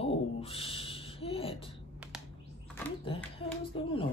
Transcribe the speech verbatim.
Oh, shit. What the hell is going on?